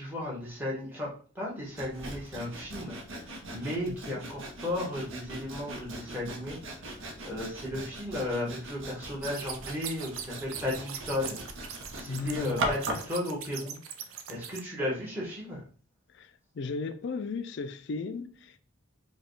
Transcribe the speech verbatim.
je vois un dessin animé, enfin pas un dessin animé, c'est un film, mais qui incorpore des éléments de dessin animé. Euh, c'est le film euh, avec le personnage anglais euh, qui s'appelle Paddington. Il est euh, Paddington au Pérou. Est-ce que tu l'as vu ce film? Je n'ai pas vu ce film.